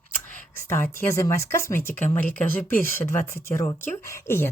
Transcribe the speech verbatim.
Кстати, я займаюся косметикою Маріка вже більше двадцять років, і я